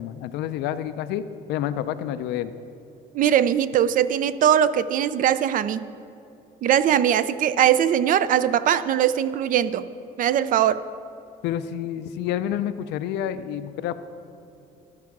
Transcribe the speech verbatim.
Entonces, si va a seguir así, voy a llamar a mi papá que me ayude él. Mire, mijito, usted tiene todo lo que tienes gracias a mí. Gracias a mí. Así que a ese señor, a su papá, no lo está incluyendo. Me hace el favor. Pero si, si al menos me escucharía y fuera